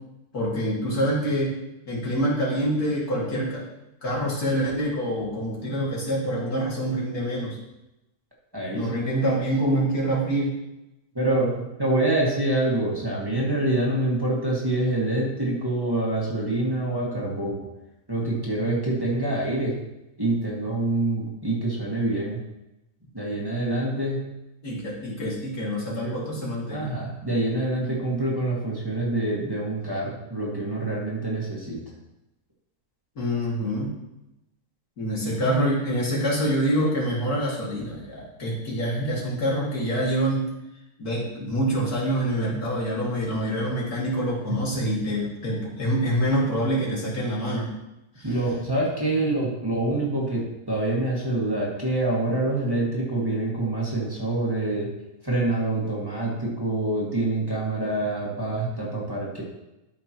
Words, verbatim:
porque tú sabes que en clima caliente cualquier ca- carro, sea eléctrico o combustible, lo que sea, por alguna razón rinde menos. Ahí No sí. rinden tan bien como en tierra fría. Pero te voy a decir algo, o sea, a mí en realidad no me importa si es eléctrico, a gasolina o a carbón. Lo que quiero es que tenga aire y tenga un y que suene bien. De ahí en adelante, Y que, y que, y que no sea tan costoso se mantenga. ajá, de ahí en adelante cumple con las funciones de, de un carro, lo que uno realmente necesita. Ujú. En ese carro, en ese caso yo digo que mejora gasolina, ya, que, que ya, ya son carros que ya llevan de muchos años en el mercado, ya lo, me- la mayoría de los mecánicos los conoces y te, te- es, es menos probable que te saquen la mano. Lo, ¿sabes qué? Lo, lo único que todavía me hace dudar, que ahora los eléctricos vienen con más sensores, frenado automático, tienen cámara pa, hasta para parquear.